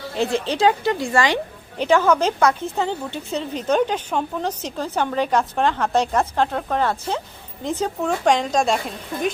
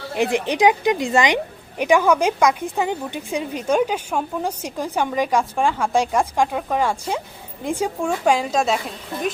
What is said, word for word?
এই যে এটা একটা ডিজাইন, এটা হবে পাকিস্তানি বুটিক্সের ভিতর। এটা সম্পূর্ণ সিকোয়েন্স আমরাই কাজ করা, হাতায় কাজ কাটার করা আছে। নিচে পুরো প্যানেলটা দেখেন, খুবই